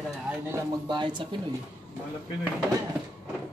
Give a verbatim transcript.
Ayaw nila magbayad sa Pinoy. Mga Pinoy.